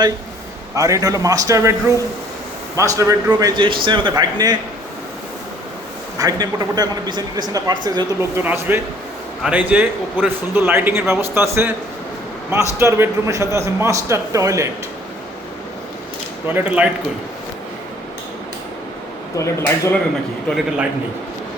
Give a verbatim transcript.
আর এটা হলো master bedroom. Master bedroom এই যে এসছে আমাদের ভাগ্নে ভাগ্নে মোটামুটি এখন বিছানা টিছানা পারছে যেহেতু লোকজন আসবে। আর এই যে উপরে সুন্দর লাইটিংয়ের ব্যবস্থা আছে। মাস্টার বেডরুমের সাথে আছে মাস্টার টয়লেট। টয়লেটের লাইট কই? টয়লেটের লাইট জ্বলে নাকি? টয়লেটের লাইট নেই।